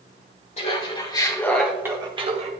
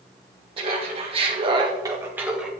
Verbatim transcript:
Daddy, I'm gonna kill him.